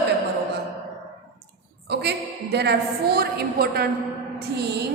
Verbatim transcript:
Paper होगा. Okay, there are four important things